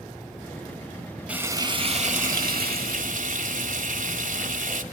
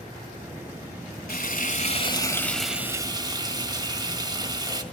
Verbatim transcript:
(no speech)